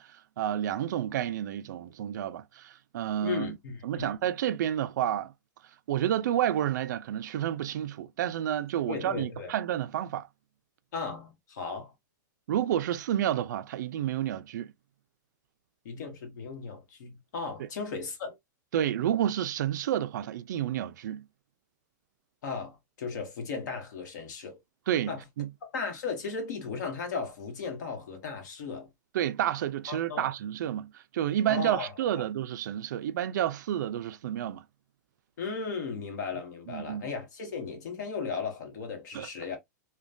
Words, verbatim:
呃两种概念的一种宗教吧。嗯，嗯怎么讲，在这边的话，我觉得对外国人来讲可能区分不清楚，但是呢，就我对教你一个对对，判断的方法，嗯，好，如果是寺庙的话，它一定没有鸟居。一定是没有鸟居哦，对清水寺对，如果是神社的话，它一定有鸟居。啊，就是福建大和神社对，啊。嗯大社其实地图上它叫福建道和大社。对，大社就其实大哦神社嘛，就一般叫哦，社的都是神社，一般叫寺的都是寺庙嘛。嗯，明白了明白了。哎嗯嗯，呀，谢谢你，今天又聊了很多的知识呀。